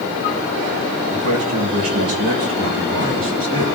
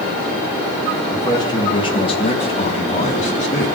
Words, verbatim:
The question which must next occupy us is this.